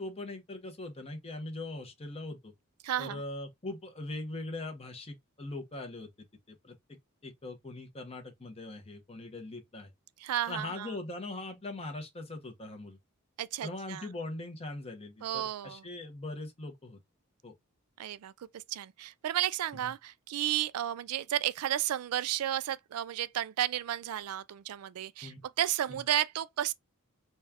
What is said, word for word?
तो पण एकतर कसं होतं ना, की आम्ही जेव्हा हॉस्टेलला होतो, हां, तर हां. अ, खूप वेगवेगळ्या भाषिक लोकं आले होते तिथे. प्रत्येक एक अ, कोणी कर्नाटकमध्ये आहे, कोणी दिल्लीतला आहे. हां, तर हां, हा जो हां. होता ना, हा आपल्या महाराष्ट्राचाच होता हा मुलगा. अच्छा, तर मग आमची अच्छा. बॉन्डिंग छान झालेली. तर हो. असे बरेच लोकं होते. हो. अरे वाह! खूपच छान. बरं मला एक हं, सांगा, हं. की अ, म्हणजे जर एखादा संघर्ष असा अ, म्हणजे तंटा निर्माण झाला तुमच्यामध्ये, हं, मग त्या हं. समुदायात तो कस